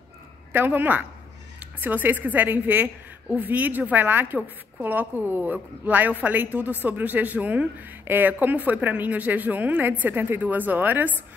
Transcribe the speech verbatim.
Então, vamos lá. Se vocês quiserem ver o vídeo, vai lá que eu coloco... Lá eu falei tudo sobre o jejum, é, como foi pra mim o jejum, né, de setenta e duas horas.